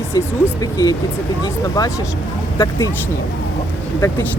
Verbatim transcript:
Ці успіхи, які це ти дійсно бачиш, тактичні. Тактичні